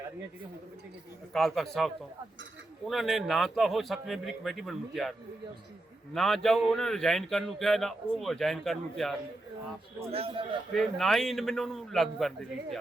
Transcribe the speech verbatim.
ਅਕਾਲ ਤਖਤ ਸਾਹਿਬ ਤੋਂ ਉਹਨਾਂ ਨੇ ਨਾ ਤਾਂ ਉਹ ਸੱਤ ਮੈਂਬਰੀ ਕਮੇਟੀ ਬਣਨ ਨੂੰ ਤਿਆਰ ਨਹੀਂ, ਨਾ ਜਾਓ ਉਹਨਾਂ ਨੇ ਰਿਜ਼ਾਈਨ ਕਰਨ ਨੂੰ ਕਿਹਾ, ਨਾ ਉਹ ਰਿਜ਼ਾਈਨ ਕਰਨ ਨੂੰ ਤਿਆਰ ਨਹੀਂ, ਤੇ ਨਾ ਹੀ ਮੈਨੂੰ ਉਹਨੂੰ ਲਾਗੂ ਕਰਨ ਦੇ ਲਈ ਤਿਆਰ।